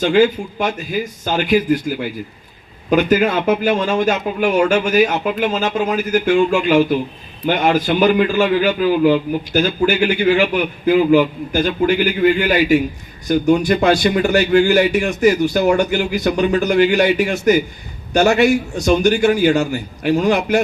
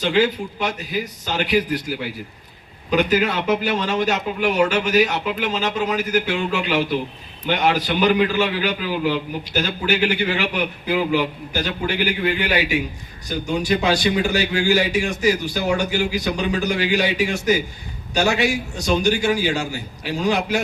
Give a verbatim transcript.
सगळे फुटपाथ हे सारखेच दिसले पाहिजेत. प्रत्येकाने आपापल्या मनामध्ये आपापल्या वॉर्डामध्ये आपापल्या मनाप्रमाणे तिथे पेवर ब्लॉक लावतो. मग शंभर मीटरला वेगळा पेवर ब्लॉक, मग त्याच्या पुढे गेले की वेगळा पेवर ब्लॉक, त्याच्या पुढे गेले की वेगळी लाइटिंग. दोनशे पाचशे मीटरला एक वेगळी लाइटिंग असते, दुसऱ्या वॉर्डात गेलो की शंभर मीटरला वेगळी लाइटिंग असते. त्याला काही सौंदर्यीकरण येणार नाही. आणि म्हणून आपल्या